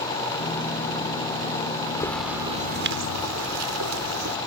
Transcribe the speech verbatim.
(no speech)